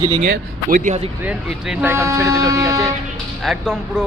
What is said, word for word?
দার্জিলিংয়ের ঐতিহাসিক ট্রেন, এই ট্রেনটা এখন ছেড়ে দিল, ঠিক আছে, একদম পুরো